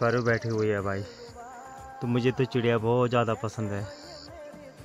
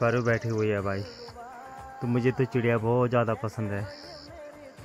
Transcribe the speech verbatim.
पर बैठी हुई है भाई। तो मुझे तो चिड़िया बहुत ज़्यादा पसंद है।